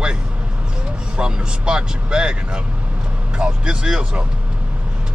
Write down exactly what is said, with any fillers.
away from the spot you're bagging up, because this is a